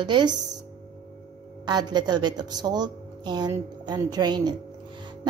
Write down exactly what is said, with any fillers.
this, add little bit of salt and and drain it.